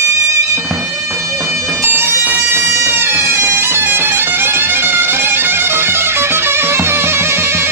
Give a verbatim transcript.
(no speech)